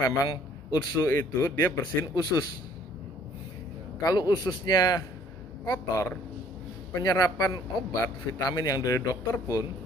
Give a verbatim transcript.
Memang ursu itu dia bersihin usus. Kalau ususnya kotor, penyerapan obat, vitamin yang dari dokter pun